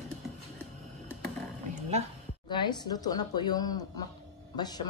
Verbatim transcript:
Ayan lang. Guys, luto na po yung bechamel.